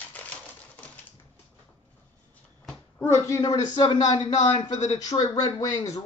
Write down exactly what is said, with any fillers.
Rookie number to seven ninety-nine for the Detroit Red Wings,